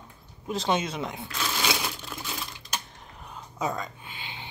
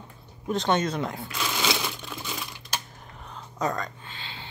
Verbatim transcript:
We're just gonna use a knife. All right.